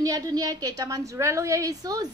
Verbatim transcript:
Dunia dunia ke taman zura lo ya isu